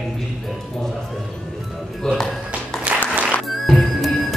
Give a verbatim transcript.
and be the most successful in this country.